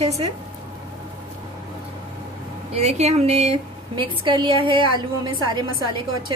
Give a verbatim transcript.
से ये देखिए हमने मिक्स कर लिया है आलूओं में सारे मसाले को अच्छे